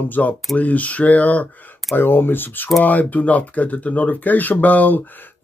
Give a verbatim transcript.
thumbs up. Please share. By all means, subscribe. Do not forget to hit the notification bell.